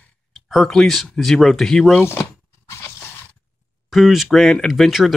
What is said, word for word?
Hercules, Zero to Hero. Pooh's Grand Adventure,